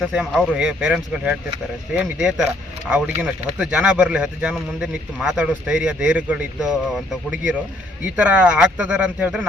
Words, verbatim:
Same ಅವರು ಪೇರೆಂಟ್ಸ್ಗಳು ಹೇಳ್ತಿರ್ತಾರೆ, same ಇದೇ ಥರ ಆ ಹುಡುಗಿನೂ ಅಷ್ಟೇ. ಹತ್ತು ಜನ ಬರಲಿ, ಹತ್ತು ಜನ ಮುಂದೆ ನಿಂತು ಮಾತಾಡೋ ಸ್ಥೈರ್ಯ ಧೈರ್ಯಗಳಿದ್ದು ಅಂತ ಹುಡುಗಿರು ಈ ಥರ ಆಗ್ತದಾರ ಅಂತ ಹೇಳಿದ್ರೆ